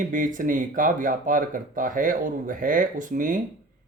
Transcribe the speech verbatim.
बेचने का व्यापार करता है और वह उसमें